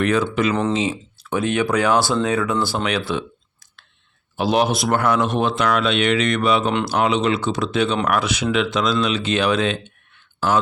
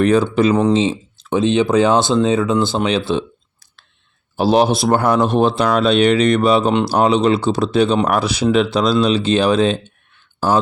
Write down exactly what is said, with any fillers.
വിയർപ്പിൽ മുങ്ങി വലിയ പ്രയാസം നേരിടുന്ന സമയത്ത് അല്ലാഹു സുബ്ഹാനഹു വ തആല ഏഴ് വിഭാഗം ആളുകൾക്ക് പ്രത്യേകം അർശിൻ്റെ തണൽ നൽകി അവരെ